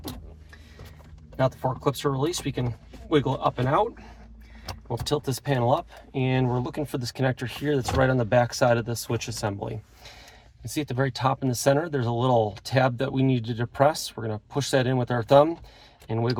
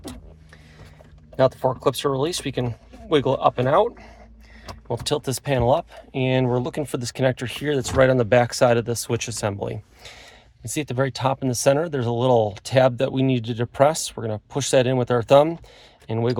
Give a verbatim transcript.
Now that the fork clips are released, we can wiggle it up and out. We'll tilt this panel up, and we're looking for this connector here that's right on the back side of the switch assembly. You can see at the very top in the center, there's a little tab that we need to depress. We're going to push that in with our thumb and wiggle